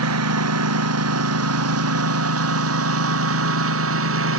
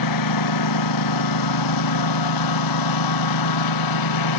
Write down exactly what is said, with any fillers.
(no speech)